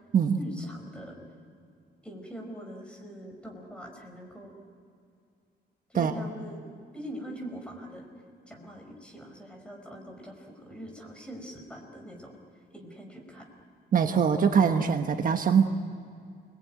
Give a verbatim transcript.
日常的影片或者是动画才能够，对，像是毕竟你会去模仿他的讲话的语气嘛，所以还是要找那种比较符合日常现实版的那种影片去看。没错，就可以选择比较生